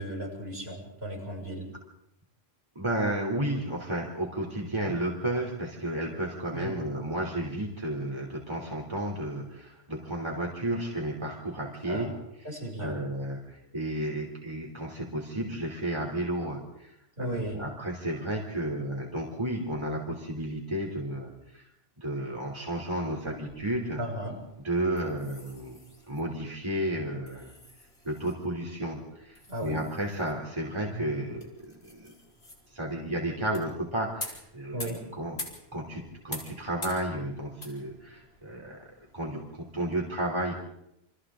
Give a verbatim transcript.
de la pollution dans les grandes villes? Ben oui, enfin, au quotidien, elles le peuvent, parce qu'elles peuvent quand même. euh, Moi, j'évite euh, de temps en temps de, de prendre la voiture, je fais mes parcours à pied, Ah, ça c'est bien. euh, et, et quand c'est possible, je les fais à vélo, hein. Euh, Oui, Après, c'est vrai que, euh, donc oui, on a la possibilité de, de, en changeant nos habitudes, ah, ah. de euh, modifier euh, le taux de pollution. Ah Mais oui, après, ça, c'est vrai que ça, il y a des cas où on ne peut pas. euh, oui, quand, quand, tu, quand tu travailles dans ce, euh, quand, quand ton lieu de travail